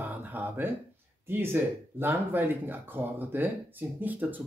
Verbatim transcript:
habe. Diese langweiligen Akkorde sind nicht dazu